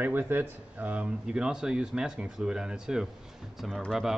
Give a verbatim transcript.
with it. Um, you can also use masking fluid on it too. So I'm going to rub out